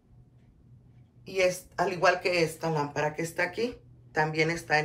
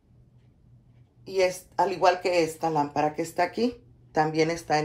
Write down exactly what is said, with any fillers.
Y es al igual que esta lámpara que está aquí, también está en